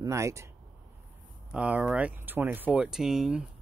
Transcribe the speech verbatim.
night. All right, twenty fourteen